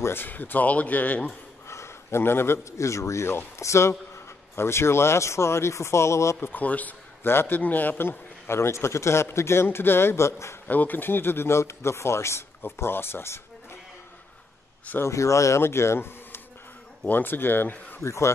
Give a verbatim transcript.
with. It's all a game, and none of it is real. So, I was here last Friday for follow-up. Of course, that didn't happen. I don't expect it to happen again today, but I will continue to denote the farce of process. So here I am again, once again, requesting